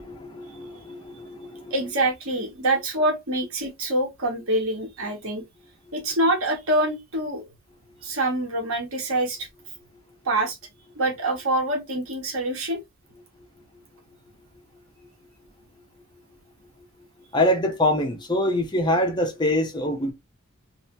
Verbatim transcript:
Exactly. That's what makes it so compelling, I think. It's not a turn to some romanticized past, but a forward thinking solution. I like that farming. So if you had the space, oh, would